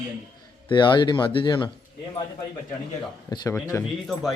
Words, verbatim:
ਤੇ ਆ ਜਿਹੜੀ ਮੱਝ ਜੀ ਨਾ ਇਹ ਮੱਝ ਭਾਈ ਬੱਚਾ ਨਹੀਂ ਹੈਗਾ। ਅੱਛਾ ਬੱਚਾ ਨਹੀਂ। ਵੀਹ ਤੋਂ